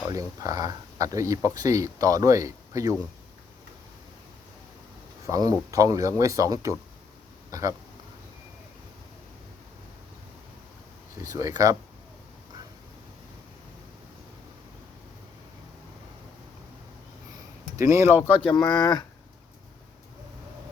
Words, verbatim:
เขาเลี้ยงผาอัดด้วยอีพ็อกซี่ต่อด้วยพยุงฝังหมุดทองเหลืองไว้สองจุดนะครับสวยๆครับทีนี้เราก็จะมา